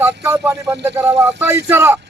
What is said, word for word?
तात्काळ पाणी बंद करावा असा इशारा